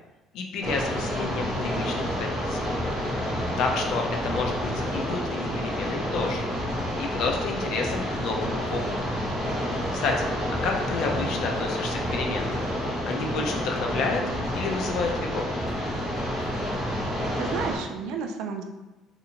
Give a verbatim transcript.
и переосмысление привычных традиций. Так что это может быть и внутренней переменой тоже, и просто интересом к новому опыту. Кстати, а как ты обычно относишься к переменам? Они больше вдохновляют или вызывают тревогу? Ты знаешь, мне на самом